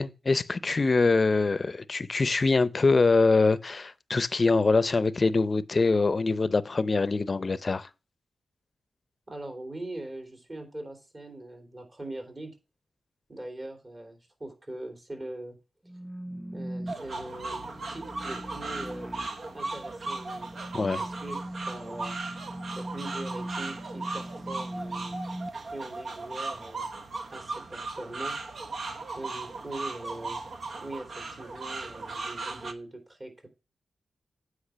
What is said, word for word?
Est-ce que tu, euh, tu, tu suis un peu euh, tout ce qui est en relation avec les nouveautés euh, au niveau de la première ligue d'Angleterre? Alors oui, euh, je suis un peu la scène euh, de la Première Ligue. D'ailleurs, euh, je trouve que c'est le, euh, c'est le titre le plus euh, intéressant Ouais, à suivre car euh, il y a plusieurs équipes qui performent, euh, qui ont des joueurs euh, assez performants. Et du coup, euh, oui, effectivement, euh, j'ai vu de, de près que